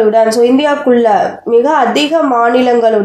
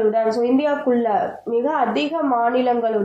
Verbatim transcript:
so இந்தியாவுக்குள்ள மிக அதிக மாநிலங்களுடன்